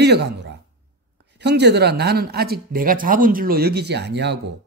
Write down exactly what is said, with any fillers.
내려가노라. 형제들아 나는 아직 내가 잡은 줄로 여기지 아니하고